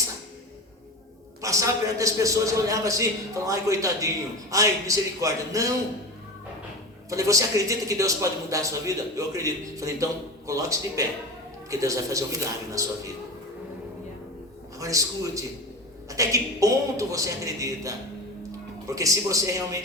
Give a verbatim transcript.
Passava perto das pessoas, eu olhava assim, falava, ai coitadinho, ai misericórdia. Não. Falei, você acredita que Deus pode mudar a sua vida? Eu acredito. Falei, então coloque-se de pé, porque Deus vai fazer um milagre na sua vida. Agora escute, até que ponto você acredita? Porque se você realmente